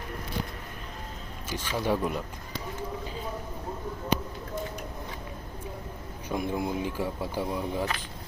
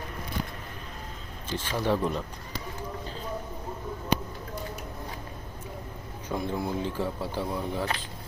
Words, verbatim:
সাদা গোলাপ, চন্দ্রমল্লিকা পাতাবাহার গাছ।